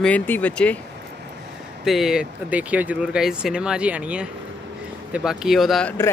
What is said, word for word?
मेहनती बच्चे ते देखियो जरूर गाइस, सिनेमा जी आनी है। ते बाकी ओहदा